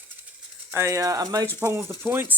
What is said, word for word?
a, uh, a major problem with the points.